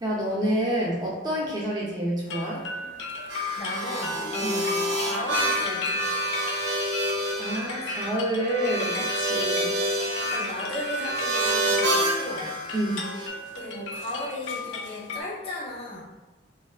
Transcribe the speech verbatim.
야, 너는 어떤 계절이 제일 좋아? 나는 응. 가을이 제일 좋아. 아, 가을. 그치. 좀 나들이 하기도 좋고, 응. 그리고 가을이 되게 짧잖아.